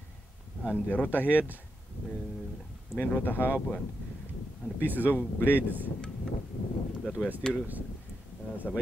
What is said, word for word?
and the rotor head, uh, main rotor hub, and, and pieces of blades that were still uh, surviving.